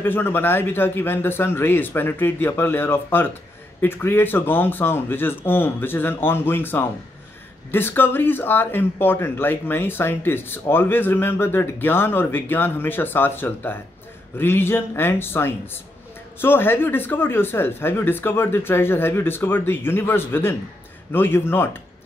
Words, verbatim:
Episode में बनाया भी था कि when the sun rays penetrate the upper layer of earth it creates a gong sound which is om, which is an ongoing sound. Discoveries are important. Like many scientists always remember that ज्ञान और विज्ञान हमेशा साथ चलता है. Religion and science. So have you discovered yourself? Have you discovered the treasure? Have you discovered the universe within? No, you've not.